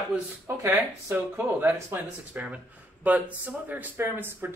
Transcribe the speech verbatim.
That was, okay, so cool, that explained this experiment. But some other experiments were